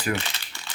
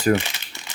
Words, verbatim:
Все.